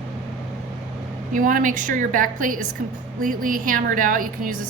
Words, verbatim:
You want to make sure your back plate is completely hammered out. You can use a